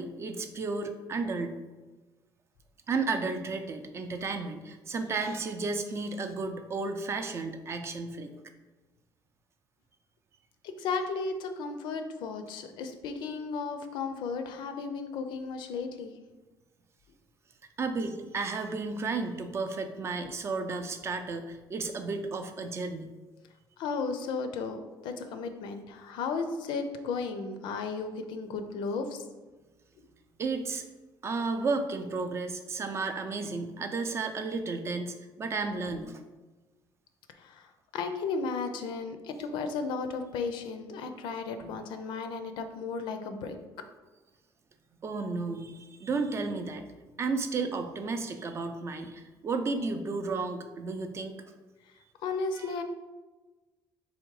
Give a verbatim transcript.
It's pure adult, unadulterated entertainment. Sometimes you just need a good old fashioned action flick. Exactly, it's a comfort watch. Speaking of comfort, have you been cooking much lately? A bit. I have been trying to perfect my sourdough starter. It's a bit of a journey. Oh, sourdough. That's a commitment. How is it going? Are you getting good loaves? It's a work in progress. Some are amazing, others are a little dense, but I'm learning. I can imagine. It requires a lot of patience. I tried it once and mine ended up more like a brick. Oh no, don't tell me that. I'm still optimistic about mine. What did you do wrong, do you think? Honestly,